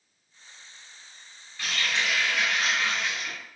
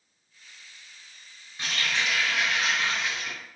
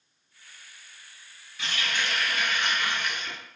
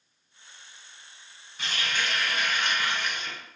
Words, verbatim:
(no speech)